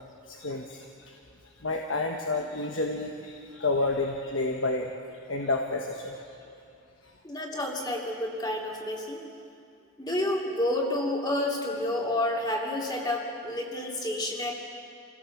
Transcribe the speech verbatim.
screens. My hands are usually covered in clay by end of a session. That sounds like a good kind of messy. Do you go to a studio or have you set up little station at